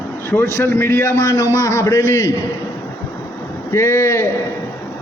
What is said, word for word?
social મીડિયામાં નોમાં સાંભળેલી કે